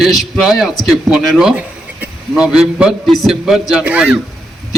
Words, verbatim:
শেষ প্রায় আজকে পনেরো নভেম্বর, ডিসেম্বর, জানুয়ারি